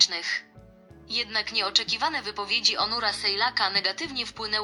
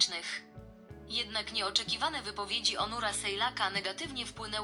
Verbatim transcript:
Jednak nieoczekiwane wypowiedzi Onura Sejlaka negatywnie wpłynęły